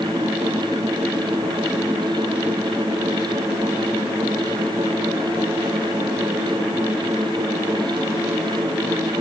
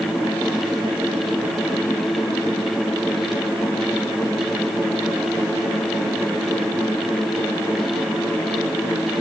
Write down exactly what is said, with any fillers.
(no speech)